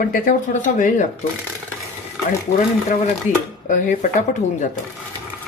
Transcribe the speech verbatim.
पण त्याच्यावर थोडासा वेळ लागतो आणि पुरण यंत्रावर अगदी हे पटापट होऊन जातं.